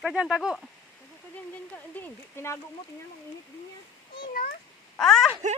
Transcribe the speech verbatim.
Kajan tago. Tago kajan jan ka. Hindi, tinago mo, tingnan mo init din niya. Ino? Ah!